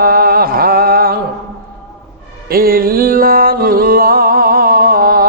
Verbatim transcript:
ইল্লাল্লাহ